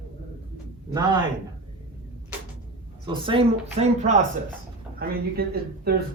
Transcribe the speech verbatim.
nine. So same same process. I mean, you can. It, there's